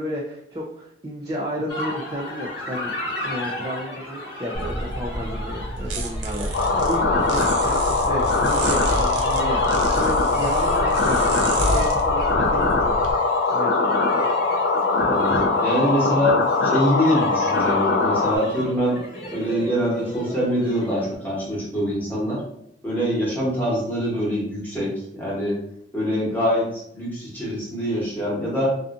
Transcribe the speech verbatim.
böyle çok ince ayrıntılı bir tanım yok. Sen yani planlamak yaptığında kalmalı bir durumlar var. Yani mesela şey gibi de bir düşünce var. Mesela atıyorum ben böyle genelde sosyal medyada daha çok karşıma çıkıyor bu insanlar. Böyle yaşam tarzları böyle yüksek. Yani böyle gayet lüks içerisinde yaşayan ya da